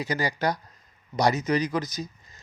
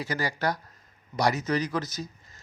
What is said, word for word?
এখানে একটা বাড়ি তৈরি করেছি।